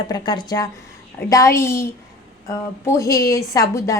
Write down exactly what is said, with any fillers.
प्रकारच्या डाळी, पोहे, साबुदाणा